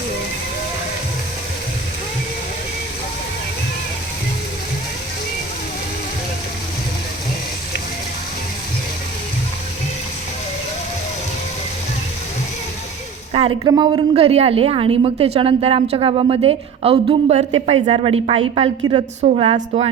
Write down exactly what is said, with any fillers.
कार्यक्रमावरून घरी आले आणि मग त्याच्यानंतर आमच्या गावामध्ये औदुंबर ते पैजारवाडी पायी पालखी रथ सोहळा असतो.